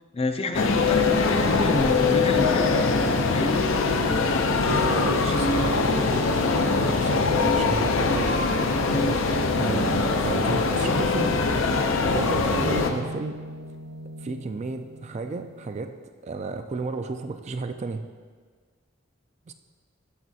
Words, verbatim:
آآ في حاجات مختلفة ممكن ممكن نعملها، فاهمني؟ آآ ماشي الصراحة يعني بصراحة أنا شايف إن آآ أنا شايف إن الواقع تقريبًا من الفيلم فيه كمية حاجة حاجات أنا كل مرة باشوفه باكتشف حاجات تانية. بس